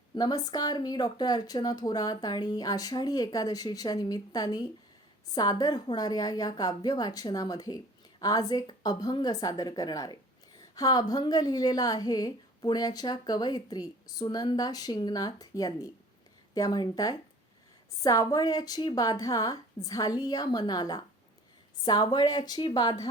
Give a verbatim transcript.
नमस्कार, मी डॉक्टर अर्चना थोरात आणि आषाढी एकादशीच्या निमित्ताने सादर होणाऱ्या या काव्य वाचनामध्ये आज एक अभंग सादर करणार आहे. हा अभंग लिहिलेला आहे पुण्याच्या कवयित्री सुनंदा शिंगनाथ यांनी. त्या म्हणतात, सावळ्याची बाधा झाली या मनाला, सावळ्याची बाधा